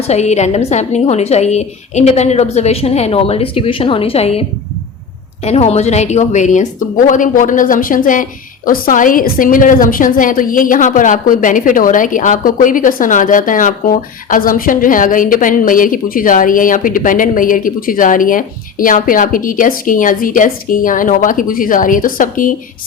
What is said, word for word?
चाहिए, random sampling होनी चाहिए, इंडिपेंडेंट ऑब्जर्वेशन है, नॉर्मल डिस्ट्रीब्यूशन होनी चाहिए एंड होमोजेनिटी ऑफ वेरिएंस। तो बहुत इंपॉर्टेंट अजम्पशंस हैं और सारी सिमिलर अजम्पशंस हैं। तो ये यहाँ पर आपको बेनिफिट हो रहा है कि आपको कोई भी क्वेश्चन आ जाता है, आपको अजम्पशन जो है अगर इंडिपेंडेंट मेजर की पूछी जा रही है या फिर डिपेंडेंट मेजर की पूछी जा रही है या फिर आपकी टी टेस्ट की या जी टेस्ट की या एनोवा की पूछी जा रही है, तो सबकी